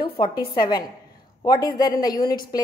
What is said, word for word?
to forty-seven. What is there in the units place?